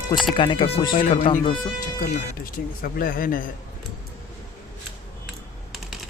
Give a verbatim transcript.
कुछ सिखाने का कोशिश करता हूँ दोस्तों। चक्कर ना है, टेस्टिंग सप्लाई है नहीं है।